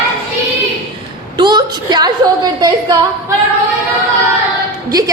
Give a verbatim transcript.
तू क्या शौक करता है इसका?